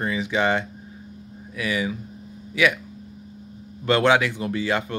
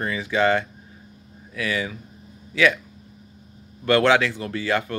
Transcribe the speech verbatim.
experienced guy. And yeah. But what I think is going to be, I feel